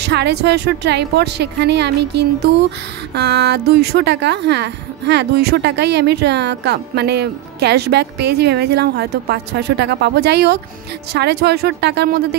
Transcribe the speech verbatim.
সাড়ে ছয়শো ট্রাইপড, সেখানে আমি কিন্তু দুইশো টাকা হ্যাঁ হ্যাঁ দুইশো টাকাই আমি মানে ক্যাশব্যাক পেয়েছি। ভেবেছিলাম হয়তো পাঁচ ছয়শো টাকা পাবো, যাই হোক সাড়ে ছয়শো টাকার মধ্যে